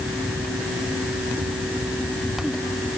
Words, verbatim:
(no speech)